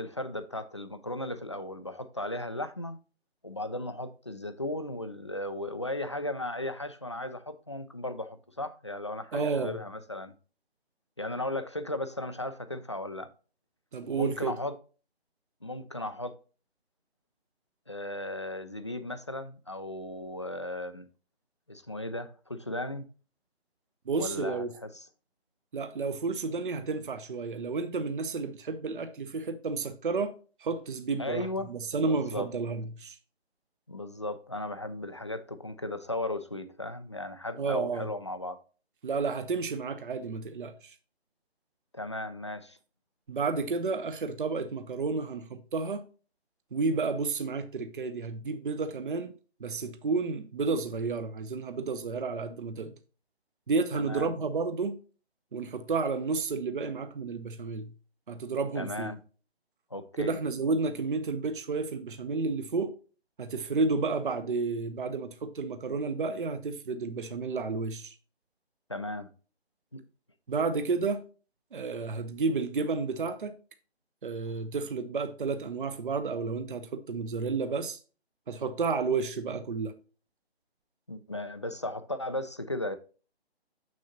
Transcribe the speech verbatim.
الفردة بتاعت المكرونة اللي في الأول بحط عليها اللحمة، وبعدين نحط الزيتون وال... و... وأي حاجة أنا أي حشو أنا عايز أحطه ممكن برضه أحطه، صح؟ يعني لو أنا حابب اه أعملها مثلا، يعني أنا أقول لك فكرة بس أنا مش عارف هتنفع ولا لأ. طب قول ممكن كده. أحط ممكن أحط آه زبيب مثلا، أو آه اسمه إيه ده؟ فول سوداني، بص ولا لو هتحس؟ لا لو فول سوداني هتنفع شوية، لو انت من الناس اللي بتحب الاكل فيه حتة مسكرة حط زبيب براحتك، أيوه بس انا ما بالظبط. بفضلهاش. بالظبط أنا بحب الحاجات تكون كده صور وسويت، فاهم؟ يعني اه حادقة اه وحلوة مع بعض. لا لا هتمشي معاك عادي ما تقلقش. تمام ماشي. بعد كده اخر طبقة مكرونة هنحطها. وبقى بص معاك التركاية دي، هتجيب بيضة كمان بس تكون بيضة صغيرة، عايزينها بيضة صغيرة على قد ما تقدر. ديت تمام. هنضربها برضو ونحطها على النص اللي باقي معاك من البشاميل، هتضربهم فيه. تمام. كده احنا أوكي. زودنا كمية البيض شوية في البشاميل اللي فوق. هتفرده بقى بعد بعد ما تحط المكرونة الباقية، هتفرد البشاميل على الوش. تمام. بعد كده آه، هتجيب الجبن بتاعتك. آه، تخلط بقى التلات أنواع في بعض، أو لو أنت هتحط موتزاريلا بس هتحطها على الوش بقى كلها. ما- بس أحطها بس كده